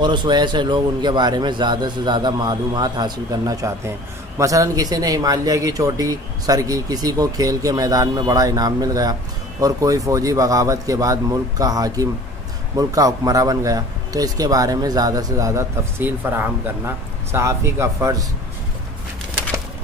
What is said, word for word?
और उस वजह से लोग उनके बारे में ज़्यादा से ज़्यादा मालूमात हासिल करना चाहते हैं। मसलन किसी ने हिमालय की चोटी सर की, किसी को खेल के मैदान में बड़ा इनाम मिल गया और कोई फ़ौजी बगावत के बाद मुल्क का हाकिम मुल्क का हुक्मरान बन गया, तो इसके बारे में ज़्यादा से ज़्यादा तफसील फराहम करना सहाफ़ी का फ़र्ज़